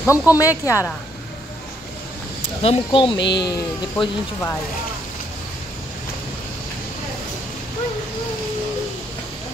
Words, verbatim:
Vamos comer, Kiara? Vamos comer, depois a gente vai.